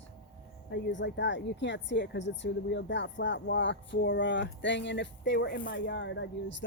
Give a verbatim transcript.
I use like that. You can't see it because it's through the wheel. That flat rock for uh, thing. And if they were in my yard, I'd use that.